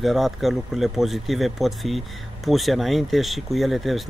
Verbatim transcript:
Considerat că lucrurile pozitive pot fi puse înainte și cu ele trebuie să